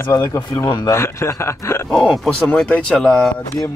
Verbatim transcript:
Să vadă că filmăm, da? Oh, poți să mă uit aici la D M